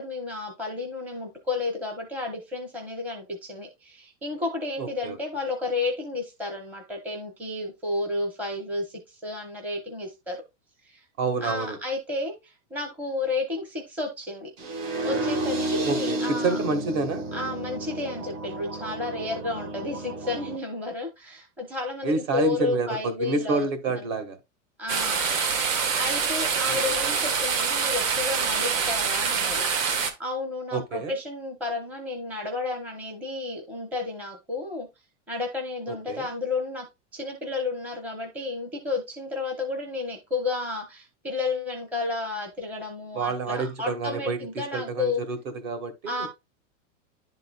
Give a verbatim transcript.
మేము ఆ పల్లి నూనె ముట్టుకోలేదు కాబట్టి ఆ డిఫరెన్స్ అనేది కనిపించింది. ఇంకొకటి ఓకే. ఏంటిదంటే ఓకే. వాళ్ళు ఒక రేటింగ్ ఇస్తారనమాట. 10కి ఫోర్, ఫైవ్, సిక్స్ అన్న రేటింగ్ ఇస్తారు. ఆ! అవునవును. అయితే నాకు రేటింగ్ సిక్స్ వచ్చింది. వచ్చేసరికి ఓకే. సిక్స్ అంటే ఆహ్, మంచిదేనా? ఆ! మంచిదే అని చెప్పిండ్రు. చాలా రేర్‌గా ఉంటది సిక్స్ అనే నంబరు. చాలా ఏది మందికి ఫోర్, సాధించారు మీరది ఒక ఫైవ్ గిన్నిస్ ఇలా వరల్డ్ రికార్డ్ వస్తుందని. లాగా. ఆ! అయితే ఆవిడ ఏమని చెప్పిందంటే, "మీరు ఎక్కువగా నడుస్తారా?" అన్నది. అవును. నా ఓకే. ప్రొఫెషన్ పరంగా నేను నడవడం అనేది ఉంటది నాకు. నడకనేది ఓకే. ఉంటది. అందులోను నాకు చిన్న పిల్లలున్నారు గాబట్టి, ఇంటికి వచ్చిన తర్వాత గూడా నేను ఎక్కువగా పిల్లల వెనకాల తిరగడము వాళ్ళని అట్లా ఆడించడం గాని, బయటికి ఆటోమేటిక్‌గా తీసుకెళ్ళడం నాకు గాని జరుగుతది కాబట్టి ఆ!